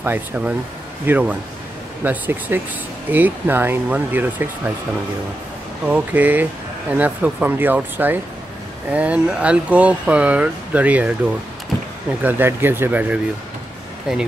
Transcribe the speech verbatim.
five seven zero one. Plus six six eight nine one zero six five seven zero one. Okay, enough look from the outside, and I'll go for the rear door because that gives a better view. Anyway.